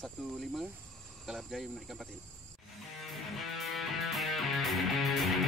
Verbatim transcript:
satu lima, Kala berjaya menarikkan patin.